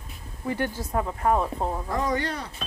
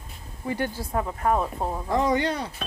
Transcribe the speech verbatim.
We did just have a pallet full of them. Oh, yeah.